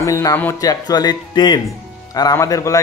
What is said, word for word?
তামিল নাম হচ্ছে অ্যাকচুয়ালি টেল, আর আমাদের বলা